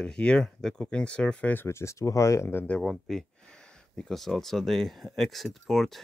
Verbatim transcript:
here the cooking surface, which is too high, and then there won't be, because also the exit port